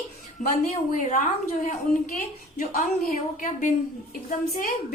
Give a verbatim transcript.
बंधे हुए राम जो है उनके जो अंग है वो क्या एकदम से